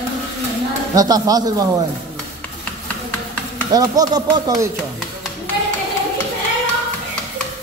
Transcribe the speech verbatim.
No está fácil, más joven. Pero poco a poco, dicho.